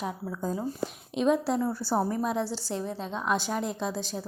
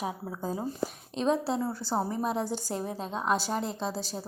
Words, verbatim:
Start ಮಾಡ್ಕೋದನು. ಇವತ್ತು ನೋಡ್ರಿ ಸ್ವಾಮಿ ಮಹಾರಾಜರ ಸೇವೆದಾಗ ಆಷಾಢ ಏಕಾದಶಿ ಅದು